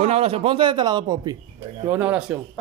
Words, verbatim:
Una oración. Ponte de este lado, Poppy. Una oración.